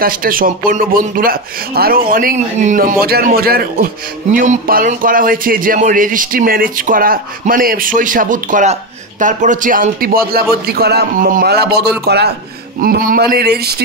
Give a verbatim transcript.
টাস্টে সম্পন্ন বন্ধুরা। আরও অনেক মজার মজার নিয়ম পালন করা হয়েছে, যেমন রেজিস্ট্রি ম্যারেজ করা মানে সই সাবুত করা, তারপর হচ্ছে আংটি বদলা বদলি করা, মালা বদল করা, মানে রেজিস্ট্রি